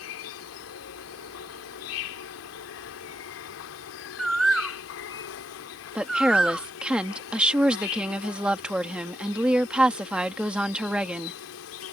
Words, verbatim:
But Perillus, Kent, assures the king of his love toward him, and Lear, pacified, goes on to Regan.